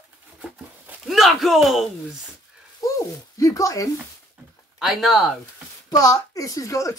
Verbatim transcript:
Knuckles! Oh, you got him. I know. But this has got the